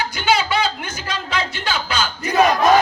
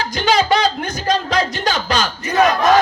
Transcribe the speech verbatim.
जिंदाबाद, निशिकांत दास जिंदाबाद.